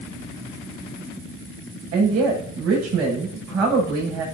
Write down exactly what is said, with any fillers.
And yet, Richmond probably has